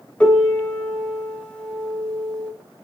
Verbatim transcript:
(no speech)